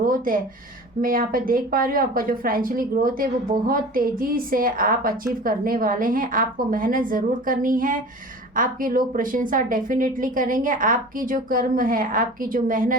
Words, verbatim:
Growth है। मैं यहाँ पर देख पा रही हूँ आपका जो फाइनेंशियली ग्रोथ है वो बहुत तेज़ी से आप अचीव करने वाले हैं। आपको मेहनत ज़रूर करनी है, आपके लोग प्रशंसा डेफिनेटली करेंगे। आपकी जो कर्म है, आपकी जो मेहनत